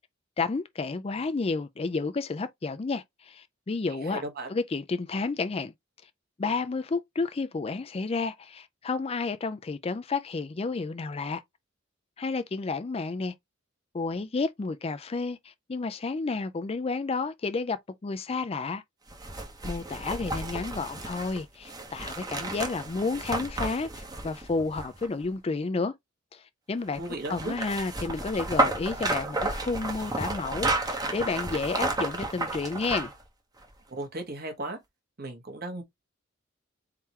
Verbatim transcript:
Tránh kể quá nhiều để giữ cái sự hấp dẫn nha. Ví Ý dụ hay á, đó với bạn. cái chuyện trinh thám chẳng hạn, ba mươi phút trước khi vụ án xảy ra, không ai ở trong thị trấn phát hiện dấu hiệu nào lạ. Hay là chuyện lãng mạn nè, cô ấy ghét mùi cà phê nhưng mà sáng nào cũng đến quán đó chỉ để gặp một người xa lạ. Mô tả thì nên ngắn gọn thôi, tạo cái cảm giác là muốn khám phá và phù hợp với nội dung truyện nữa. Nếu mà bạn Thú vị đó cần chứ. á ha, thì mình có thể gợi ý cho bạn một cái khung mô tả mẫu để bạn dễ áp dụng cho từng truyện nghe. Ồ, thế thì hay quá. Mình cũng đang